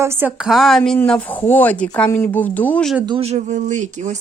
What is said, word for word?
Камінь на вході. Камінь був дуже-дуже великий. Ось